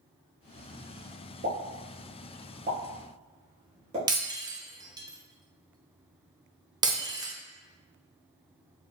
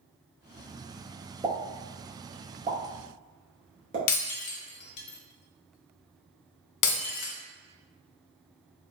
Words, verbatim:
(no speech)